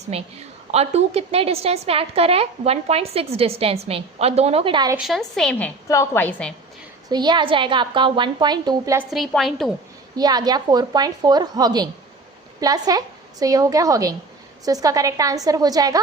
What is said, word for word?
में, और टू कितने डिस्टेंस में एक्ट कर रहा है, वन पॉइंट सिक्स डिस्टेंस में, और दोनों के डायरेक्शन सेम है, क्लॉकवाइज हैं। तो ये आ जाएगा आपका one point two plus three point two, ये आ गया four point four hugging, plus है सो ये हो गया हॉगिंग। सो इसका करेक्ट आंसर हो जाएगा